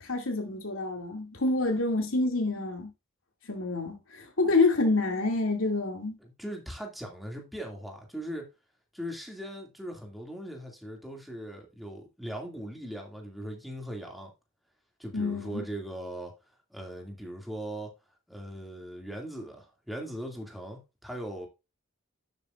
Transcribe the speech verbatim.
他是怎么做到的？通过这种星星啊什么的，我感觉很难哎。这个就是他讲的是变化，就是就是世间就是很多东西，它其实都是有两股力量嘛，就比如说阴和阳，就比如说这个、嗯、呃，你比如说呃原子，原子的组成它有